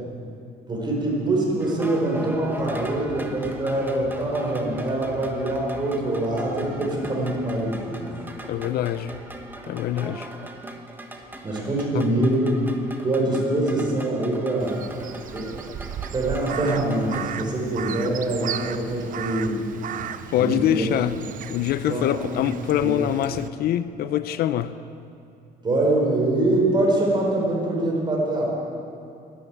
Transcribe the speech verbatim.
Porque depois que você levantou uma parede, depois vai levantar uma janela, vai virar no outro lado, depois fica muito mais. É verdade, é verdade. Mas conte comigo, estou à disposição aí para pegar as ferramentas, se você quiser. Pode deixar. O dia que eu for pôr a mão na massa aqui, eu vou te chamar. Pode, e pode chamar também por dia de batalha.